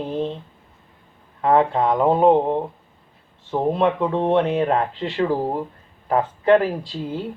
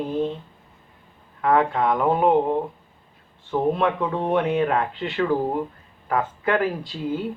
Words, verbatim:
ఆ కాలంలో సోమకుడు అనే రాక్షసుడు తస్కరించి